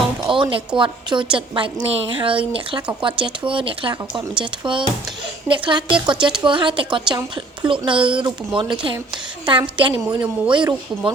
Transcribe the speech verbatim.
បងប្អូនអ្នកគាត់ចូលចិត្តបែបនេះហើយអ្នកខ្លះក៏គាត់ចេះធ្វើអ្នកខ្លះក៏គាត់មិនចេះធ្វើអ្នកខ្លះទៀតគាត់ចេះធ្វើហើយតែគាត់ចង់ភ្លក់នៅរូបមន្តដូចថាតាមផ្ទះនីមួយៗរូបមន្ត